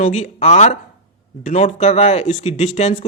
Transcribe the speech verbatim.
होगी, are denote कर रहा है इसकी डिस्टेंस को,